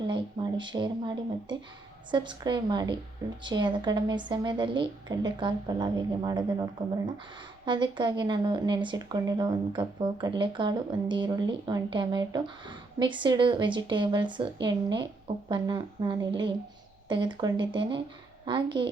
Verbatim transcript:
Like ಮಾಡಿ, share ಮಾಡಿ ಮತ್ತು ಸಬ್ಸ್ಕ್ರೈಬ್ ಮಾಡಿ. ರುಚಿಯಾದ ಕಡಿಮೆ ಸಮಯದಲ್ಲಿ ಕಡಲೆಕಾಳು ಪಲಾವ್ ಹೇಗೆ ಮಾಡೋದು ನೋಡ್ಕೊಂಬರೋಣ. ಅದಕ್ಕಾಗಿ ನಾನು ನೆನೆಸಿಟ್ಕೊಂಡಿರೋ ಒಂದು ಕಪ್ಪು ಕಡಲೆಕಾಳು, ಒಂದು ಈರುಳ್ಳಿ, ಒಂದು ಟೊಮೆಟೊ, ಮಿಕ್ಸ್ಡ್ ವೆಜಿಟೇಬಲ್ಸು, ಎಣ್ಣೆ, ಉಪ್ಪನ್ನು ನಾನಿಲ್ಲಿ ತೆಗೆದುಕೊಂಡಿದ್ದೇನೆ. ಹಾಗೆ